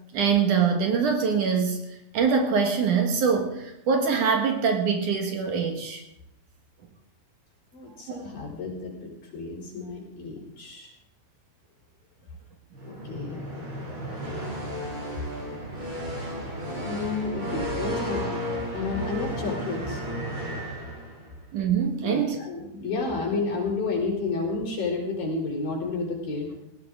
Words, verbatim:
And uh, the another thing is, another question is, so what's a habit that betrays your age? What's a habit that betrays my age? Okay. Mm, okay. Let's go. Um, I love chocolates. Mm-hmm. And And yeah, I mean, I would do anything. I wouldn't share it with anybody, not even with a kid.